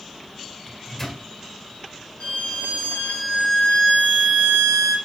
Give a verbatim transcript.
(no speech)